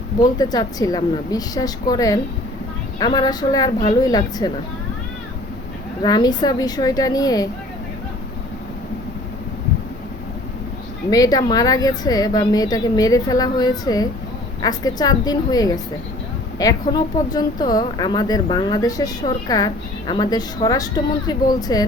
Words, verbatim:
বলতে চাচ্ছিলাম না। বিশ্বাস করেন আমার আসলে আর ভালোই লাগছে না। রামিসা বিষয়টা নিয়ে, মেয়েটা মারা গেছে বা মেয়েটাকে মেরে ফেলা হয়েছে আজকে চার দিন হয়ে গেছে, এখনো পর্যন্ত আমাদের বাংলাদেশের সরকার, আমাদের স্বরাষ্ট্রমন্ত্রী বলছেন